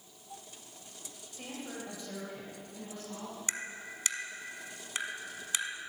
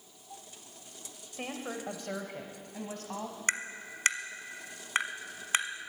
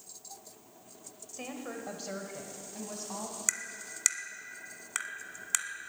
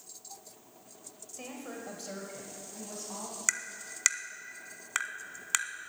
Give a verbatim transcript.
Sanford observed it and was all